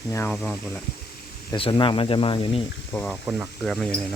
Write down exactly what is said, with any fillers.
เงาไปหมดละแต่ส่วนมากมันจะมาอยู่นี่เพราะว่าคนหมักเกลือมาอยู่ใน